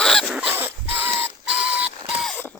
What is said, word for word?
(no speech)